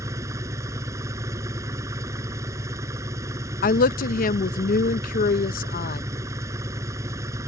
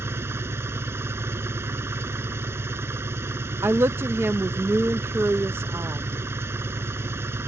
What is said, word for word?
I looked at him with new and curious eye.